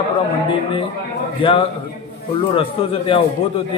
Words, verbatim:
આપણા મંદિરની જ્યાં ખુલ્લો રસ્તો છે ત્યાં ઊભો હતો.